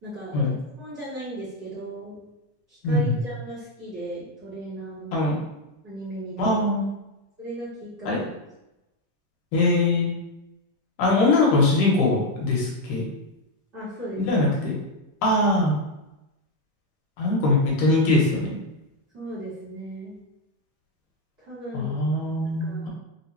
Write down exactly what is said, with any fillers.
なんか、ポケはい。モンじゃないんですけど、ひかりちうん。ゃんが好きで、トレーナーのあ、アニメに出て、あそれがきっかあ、あれ、けです。ええあの、女の子の主人公ですっけ？あ、そうです。ではなくて。ああ、あの子めっちゃ人気ですよね。そうですね。多分、なんか、ああ、